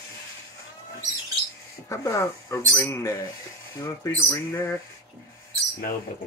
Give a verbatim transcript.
How about a ring neck? You want to feed a ring neck? No, but